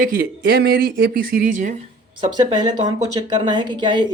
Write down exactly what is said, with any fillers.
देखिए ये मेरी ए पी सीरीज है। सबसे पहले तो हमको चेक करना है कि क्या ये